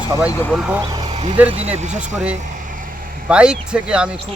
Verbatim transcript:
সবাইকে বলবো ঈদের দিনে বিশেষ করে বাইক থেকে আমি খুব